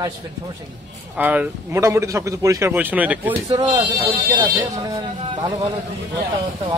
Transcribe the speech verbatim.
আসবেন, সমস্যা কি। আর মোটামুটি সবকিছু পরিষ্কার পরিচ্ছন্ন দেখতেছি, পরিষ্কার আছে, পরিষ্কার আছে, মানে ভালো ভালো